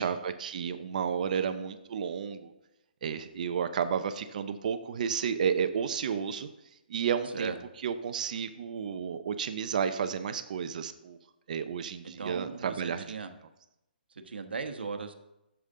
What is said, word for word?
achava que uma hora era muito longo, eh, eu acabava ficando um pouco rece eh eh, ocioso, e é um tempo Certo. que eu consigo otimizar e fazer mais coisas por, eh, hoje em dia Então você trabalhar de tinha home office. você tinha dez horas